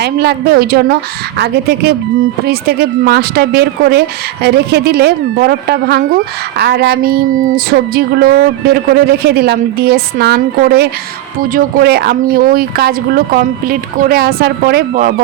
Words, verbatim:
Time লাগবে, ওই জন্য আগে থেকে ফ্রিজ থেকে মাছটা বের করে রেখে দিলে বরফটা ভাঙু। আর আমি সবজিগুলো বের করে রেখে দিলাম, দিয়ে স্নান করে পুজো করে আমি ওই কাজগুলো কমপ্লিট করে আসার পরে